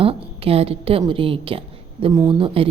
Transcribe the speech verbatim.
carrot, മുരിങ്ങയ്ക്ക ഇത് മൂന്നും അരി